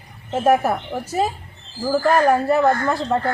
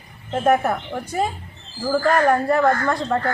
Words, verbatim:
పెద్దాక వచ్చి దుడక లంజా బద్మాషి బట్ట